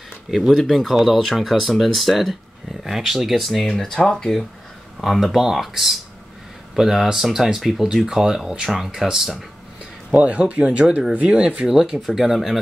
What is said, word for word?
It would have been called Ultron Custom, but instead, it actually gets named Nataku on the box. But uh, sometimes people do call it Ultron Custom. Well, I hope you enjoyed the review, and if you're looking for Gundam M S